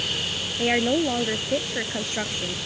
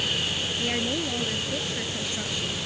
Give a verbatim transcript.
They are no longer fit for construction.